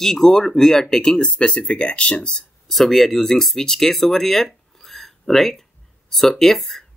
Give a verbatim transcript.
Igor, we are taking specific actions. So we are using switch case over here, right? So if